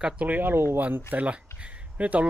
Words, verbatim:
tuli aluvanteilla. Nyt on